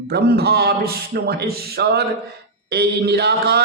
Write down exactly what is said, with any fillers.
ব্রহ্মা বিষ্ণু মহেশ্বর এই নিরাকার